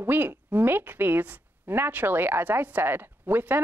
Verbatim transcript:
We make these naturally, as I said, within